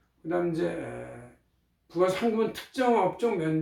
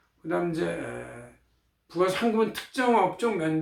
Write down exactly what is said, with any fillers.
그 다음 이제 부가상금은 특정 업종 면